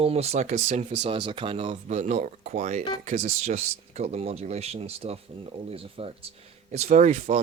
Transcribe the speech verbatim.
almost like a synthesizer kind of, but not quite, because it's just got the modulation stuff and all these effects. It's very fun.